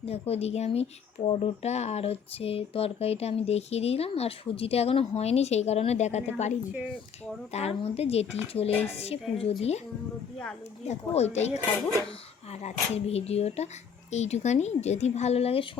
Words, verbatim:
দেখো এদিকে আমি পরোটা আর হচ্ছে তরকারিটা আমি দেখিয়ে দিলাম, আর সুজিটা এখনও হয়নি সেই কারণে দেখাতে পারিনি। তার মধ্যে যেটি চলে এসছে পুজো দিয়ে, দেখো ওইটাই খাবো। আর আজকের ভিডিওটা এইটুখানি, যদি ভালো লাগে